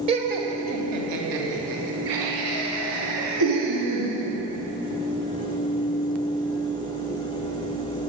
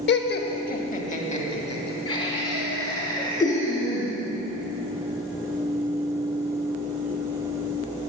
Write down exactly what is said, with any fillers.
(no speech)